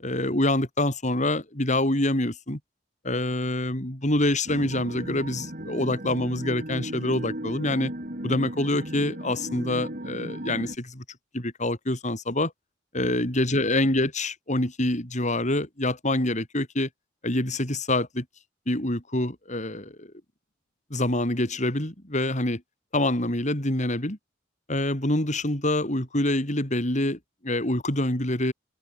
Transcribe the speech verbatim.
Eee, uyandıktan sonra bir daha uyuyamıyorsun. Emm, bunu değiştiremeyeceğimize göre biz odaklanmamız gereken şeylere odaklanalım. Yani, bu demek oluyor ki aslında, eee, yani, sekiz buçuk gibi kalkıyorsan sabah, eee, gece en geç on iki civarı yatman gerekiyor ki e, yedi sekiz saatlik bir uyku, eee, zamanı geçirebil ve, hani, tam anlamıyla dinlenebil. Eee, bunun dışında uykuyla ilgili belli, eee, uyku döngüleri